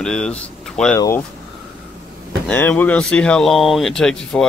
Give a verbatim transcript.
It is twelve, and we're gonna see how long it takes before